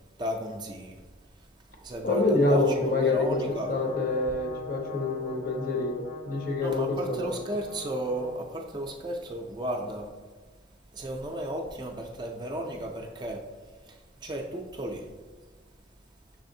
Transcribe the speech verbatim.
Da consiglio. Se volete andarci con Veronica. Ci faccio un pensierino. Dice che no, ma a parte lo scherzo, a parte lo scherzo, guarda, secondo me è ottima per te Veronica perché c'è tutto lì.